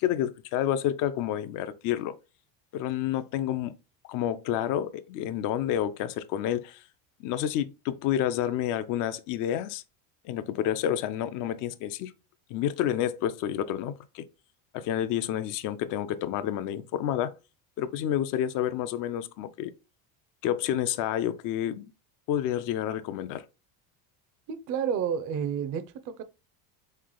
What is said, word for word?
Fíjate que escuché algo acerca como de invertirlo, pero no tengo mu- como claro eh, en dónde o qué hacer con él. No sé si tú pudieras darme algunas ideas en lo que podría hacer. O sea, no, no me tienes que decir, inviértelo en esto, esto y el otro, ¿no? Porque al final del día es una decisión que tengo que tomar de manera informada, pero pues sí me gustaría saber más o menos como que qué opciones hay o qué podrías llegar a recomendar. Sí, claro, eh, de hecho toca